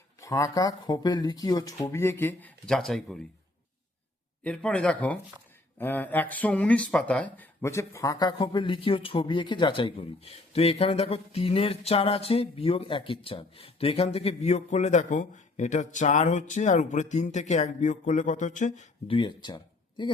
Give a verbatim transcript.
ফাঁকা খোপে লিখি ও ছবি এঁকে যাচাই করি। এরপরে দেখো একশো উনিশ পাতায় বলছে ফাঁকা খোপে লিখি ও ছবি এঁকে যাচাই করি। তো এখানে দেখো তিনের চার আছে বিয়োগ একের চার, তো এখান থেকে বিয়োগ করলে দেখো এটা চার হচ্ছে, আর উপরে তিন থেকে এক বিয়োগ করলে কত হচ্ছে দুইয়ের চার।